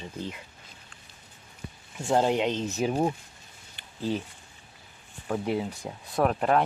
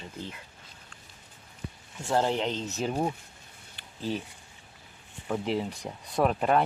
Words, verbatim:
їх. Зараз я їх зірву і подивимося. Сорт ранній.